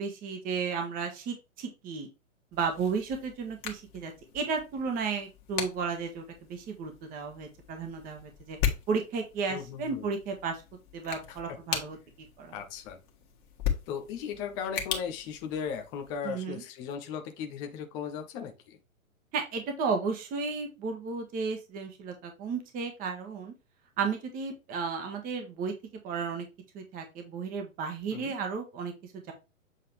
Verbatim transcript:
বেশি যে আমরা শিখছি কি বা ভবিষ্যতের জন্য কি শিখে যাচ্ছি, এটার তুলনায় একটু বলা যায় যে ওটাকে বেশি গুরুত্ব দেওয়া হয়েছে, প্রাধান্য দেওয়া হয়েছে যে পরীক্ষায় কি হুম, হুম, আসবেন, হুম। পরীক্ষায় পাস করতে বা ফলাফল ভালো করতে কি করা। আচ্ছা। তো এই যে এটার কারণে কি মানে শিশুদের এখনকার হুম, আসলে হুম। সৃজনশীলতা কি ধীরে, ধীরে কমে যাচ্ছে নাকি? হ্যাঁ, এটা তো অবশ্যই বলব যে সৃজনশীলতা কমছে। কারণ আমি যদি আ আমাদের বই থেকে পড়ার অনেক কিছুই থাকে। বইয়ের হুম, বাহিরে হুম। আরো অনেক কিছু জা